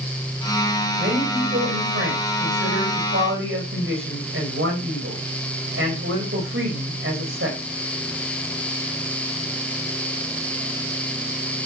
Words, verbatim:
Many people in France consider equality of conditions as one evil, and political freedom as a second.